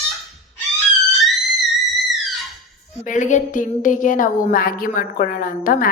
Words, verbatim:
ಬೆಳಗ್ಗೆ ತಿಂಡಿಗೆ ನಾವು ಮ್ಯಾಗಿ ಮಾಡ್ಕೊಳ್ಳೋಣ ಅಂತ